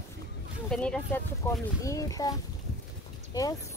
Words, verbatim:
venir a hacer su comidita. Es